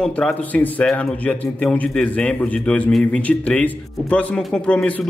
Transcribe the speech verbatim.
O contrato se encerra no dia trinta e um de dezembro de dois mil e vinte e três. O próximo compromisso do